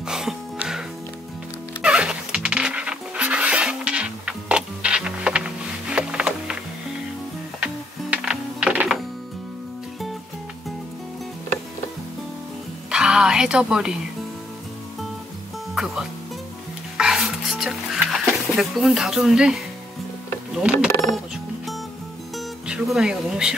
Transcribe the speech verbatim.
다 해져버린 그것. 진짜 맥북은 다 좋은데 너무 무거워가지고 들고 다니기가 너무 싫어.